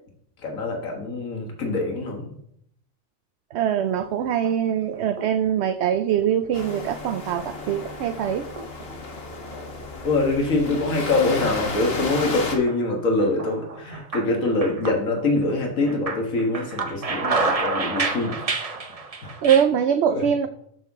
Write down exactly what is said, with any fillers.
Cảnh đó là cảnh kinh điển luôn. Ờ, nó cũng hay ở trên mấy cái review phim với các quảng cáo các thứ cũng hay thấy. Đúng rồi, review phim tôi cũng hay coi bữa nào kiểu tôi muốn coi phim nhưng mà tôi lười tôi tôi kiểu tôi lười dành ra tiếng rưỡi hai tiếng tôi gọi tôi phim á, xong tôi xem review phim. Ừ, mấy cái bộ phim